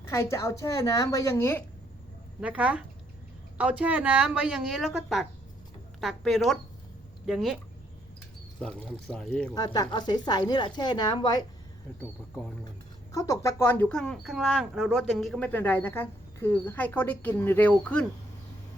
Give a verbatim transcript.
ใครจะเอาแช่น้ำไว้อย่างนี้นะคะเอาแช่น้ำไว้อย่างนี้แล้วก็ตักตักไปรดอย่างนี้ตักน้ำใสเอาตักเอาใสๆนี่แหละแช่น้ำไว้ให้ตกตะกอนก่อนเขาตกตะกอนอยู่ข้างข้างล่างเรารดอย่างนี้ก็ไม่เป็นไรนะคะคือให้เขาได้กินเร็วขึ้น